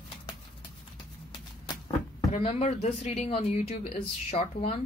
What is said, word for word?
Remember, this reading on YouTube is short one.